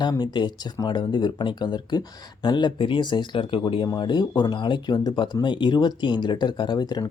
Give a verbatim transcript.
Myth HF மாடு வந்து விற்பனைக்கு வந்திருக்கு. நல்ல பெரிய சைஸில் இருக்கக்கூடிய மாடு. ஒரு நாளைக்கு வந்து பார்த்தோம்னா இருபத்தி ஐந்து லிட்டர் கறவை திறன்